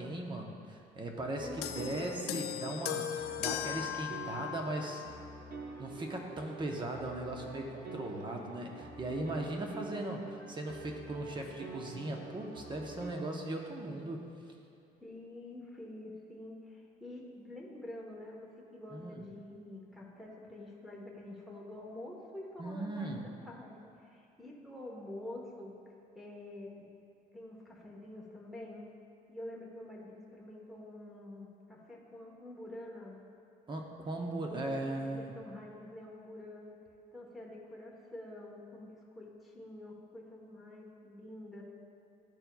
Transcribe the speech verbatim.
hein, mano. É, parece que desce, dá uma, dá aquela esquentada, mas não fica tão pesado, é um negócio meio controlado, né? E aí imagina fazendo, sendo feito por um chefe de cozinha, putz, deve ser um negócio de outro mundo. Sim, sim, sim. E lembrando, né, você que gosta hum. de café, só pra gente finalizar, que a gente falou do almoço e falou hum. da tarde. E do almoço, é, tem uns cafezinhos também. E eu lembro que meu marido experimentou um café com umburana. Ah, com umburana, é... São raízes, né, umburana. Então, assim, a decoração, com biscoitinho, coisa mais linda.